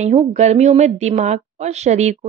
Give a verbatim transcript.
हूँ। गर्मियों में दिमाग और शरीर को